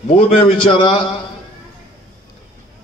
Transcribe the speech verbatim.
ಮೂರನೇ ವಿಚಾರ